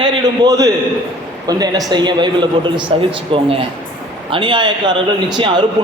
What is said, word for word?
நேரிடும் போது கொஞ்சம் என்ன செய்யுங்க, பைபிளில் போட்டு சகிச்சுக்கோங்க. அநியாயக்காரர்கள் நிச்சயம் அறுப்பு